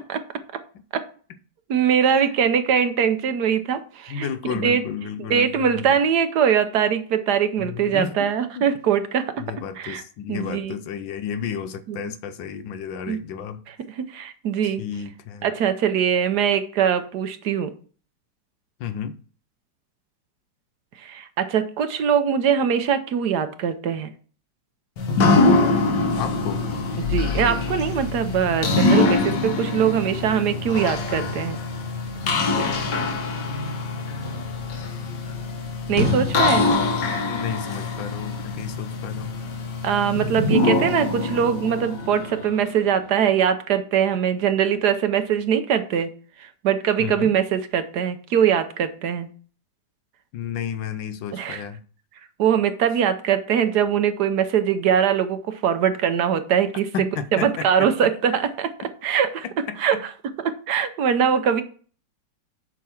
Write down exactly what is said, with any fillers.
मेरा भी कहने का इंटेंशन वही था कि बिल्कुल डेट बिल्कुल बिल्कुल डेट बिल्कुल। मिलता नहीं है कोई, और तारीख पे तारीख मिलते जाता है कोर्ट का। ये बात तो ये बात तो जी। सही है, ये भी हो सकता है इसका सही मजेदार एक जवाब। जी। ठीक है। अच्छा चलिए, मैं एक अ, पूछती हूँ। हम्म। अच्छा, कुछ लोग मुझे हमेशा क्यों याद करते हैं? आपको? जी, ये आपको नहीं, मतलब जनरल बेसिस पे कुछ लोग हमेशा हमें क्यों याद करते हैं? नहीं सोच पाए? नहीं समझ पा रहा हूँ, नहीं सोच पा रहा हूँ। आ, मतलब ये कहते हैं ना, कुछ लोग मतलब व्हाट्सएप पे मैसेज आता है, याद करते हैं हमें। जनरली तो ऐसे मैसेज नहीं करते, बट कभी कभी हम्म। मैसेज करते हैं। क्यों याद करते हैं? नहीं, मैं नहीं सोच पाया। वो हमें तब याद करते हैं जब उन्हें कोई मैसेज ग्यारह लोगों को फॉरवर्ड करना होता है कि इससे कुछ चमत्कार हो सकता है। वरना वो कभी